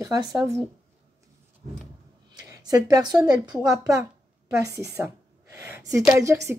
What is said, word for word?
grâce à vous. Cette personne, elle ne pourra pas passer ça. C'est-à-dire que c'est